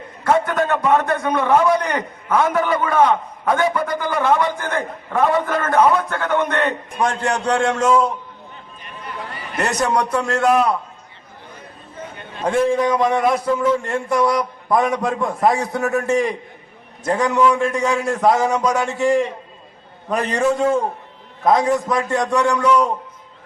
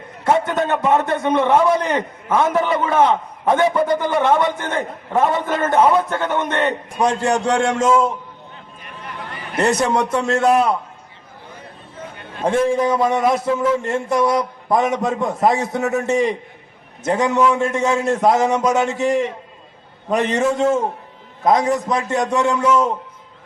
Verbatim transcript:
ఖచ్చితంగా భారతదేశంలో రావాలి, ఆంధ్రలో కూడా అదే పద్ధతిలో రావాల్సింది రావాల్సినటువంటి ఆవశ్యకత ఉంది. పార్టీ ఆధ్వర్యంలో దేశం మొత్తం మీద అదేవిధంగా మన రాష్ట్రంలో నియంత్రణ పాలన పరిప సాగిస్తున్నటువంటి జగన్మోహన్ రెడ్డి గారిని సాగనంపడానికి మన ఈరోజు కాంగ్రెస్ పార్టీ ఆధ్వర్యంలో